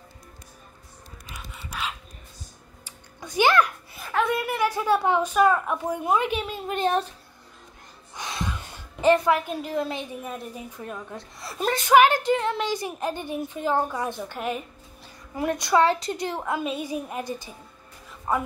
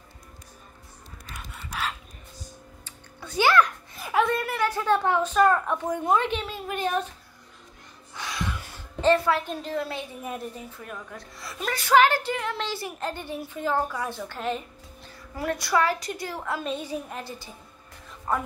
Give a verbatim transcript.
So yeah, at the end of that setup, I will start uploading more gaming videos if I can do amazing editing for y'all guys. I'm going to try to do amazing editing for y'all guys, okay? I'm going to try to do amazing editing.